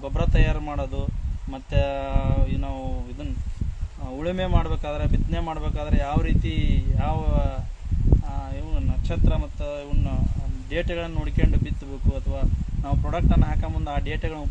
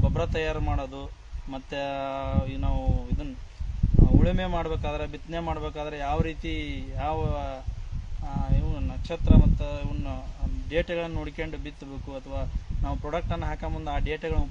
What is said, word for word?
ಗೊಬ್ಬರ ತಯಾರು ಮಾಡೋದು, ಮತ್ತು ನಾವು ಇದನ್ನು ಉಳುಮೆ ಮಾಡಬೇಕಾದ್ರೆ, ಬಿತ್ತನೆ ಮಾಡಬೇಕಾದ್ರೆ ಯಾವ ರೀತಿ ಯಾವ ಇವು ನಕ್ಷತ್ರ ಮತ್ತು ಇವನ್ನ ಡೇಟೆಗಳನ್ನು ನೋಡ್ಕೊಂಡು ಬಿತ್ತಬೇಕು, ಅಥವಾ ನಾವು ಪ್ರಾಡಕ್ಟನ್ನು ಹಾಕೋ ಮುಂದೆ ಆ ಡೇಟೆಗಳನ್ನು